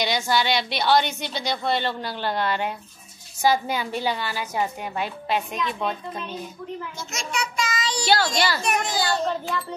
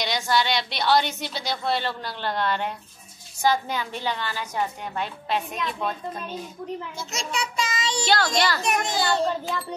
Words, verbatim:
मेरे सारे अभी, और इसी पे देखो ये लोग नंग लगा रहे हैं, साथ में हम भी लगाना चाहते हैं भाई, पैसे की बहुत कमी है। क्या हो गया?